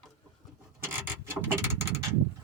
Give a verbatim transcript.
(no speech)